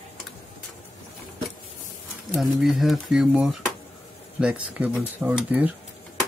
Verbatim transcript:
And we have few more flex cables out there.